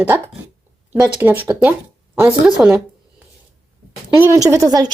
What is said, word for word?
tak? Beczki na przykład, nie? One są dosłone. Nie wiem, czy wy to zaliczycie.